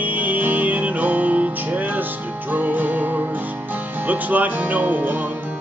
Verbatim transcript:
in an old chest of drawers. Looks like no one